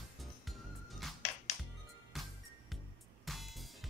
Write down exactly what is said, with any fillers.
(no speech)